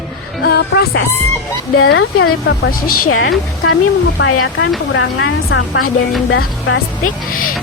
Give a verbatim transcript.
Uh, proses. Dalam value proposition, kami mengupayakan pengurangan sampah dan limbah plastik